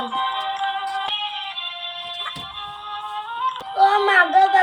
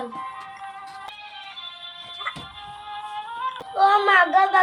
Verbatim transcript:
ও মা গো।